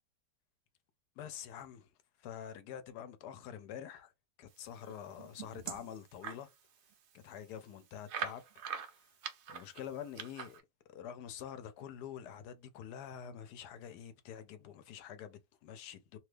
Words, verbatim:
بس يا عم، فرجعت بقى متأخر امبارح. كانت سهرة سهرة عمل طويلة. كانت حاجة كده في منتهى التعب. المشكلة بقى ان ايه، رغم السهر ده كله والأعداد دي كلها مفيش حاجة ايه بتعجب، ومفيش حاجة بتمشي